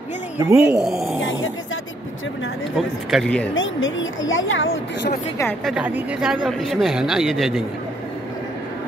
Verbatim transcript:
याया के साथ एक पिक्चर बना दे कर लिया है। नहीं मेरी याया आओ दादी के साथ इसमें है ना, ये दे देंगे।